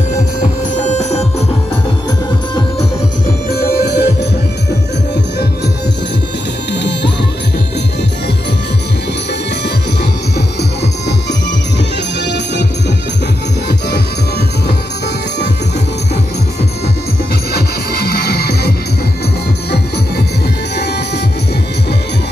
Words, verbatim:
(no speech)